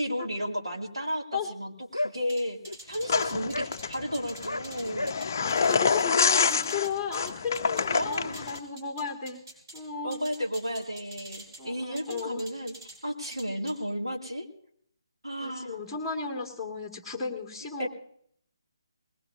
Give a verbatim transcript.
롤 이런 거 많이 따라왔다지만 또 그게 편의점 그게 다르더라고. 부끄러워. 아, 큰일 났다. 나 그거 먹어야 돼. 어. 먹어야 돼, 먹어야 돼. 이 일본 어. 가면은 아 지금 엔화가 얼마지? 아 지금 엄청 많이 올랐어. 야, 지금 구백육십 원.